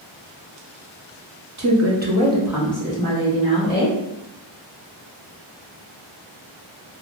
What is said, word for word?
Too good to wear the pumps is my lady now, eh?